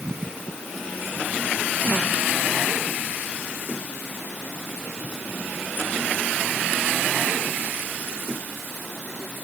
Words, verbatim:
(no speech)